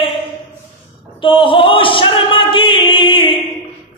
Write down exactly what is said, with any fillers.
तो हो शर्मा की